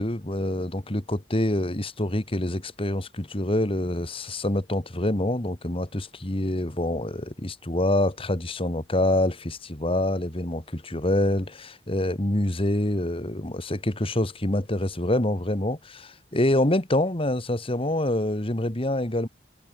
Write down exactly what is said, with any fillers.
Euh, donc le côté euh, historique et les expériences culturelles, euh, ça, ça me tente vraiment. Donc moi, tout ce qui est bon, euh, histoire, tradition locale, festival, événements culturels, euh, musées, euh, moi, c'est quelque chose qui m'intéresse vraiment, vraiment. Et en même temps, ben, sincèrement, euh, j'aimerais bien également